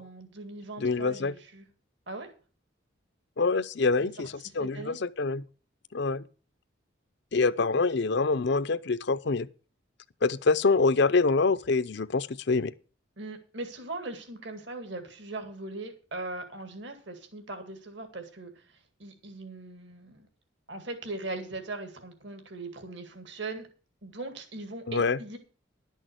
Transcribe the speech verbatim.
En deux mille vingt-trois, j'ai deux mille vingt-cinq? vu. Ah ouais? Ouais, ouais, s il y en a une qui est Sorti sortie en cette année? deux mille vingt-cinq, là, même. Ouais, ouais. Et apparemment, il est vraiment moins bien que les trois premiers. Bah, de toute façon, regarde-les dans l'ordre et je pense que tu vas aimer. Mmh, mais souvent les films comme ça où il y a plusieurs volets, heu, en général, ça finit par décevoir parce qu'ils ils, mmh, en fait, les réalisateurs, ils se rendent compte que les premiers fonctionnent, donc ils vont Ouais. essayer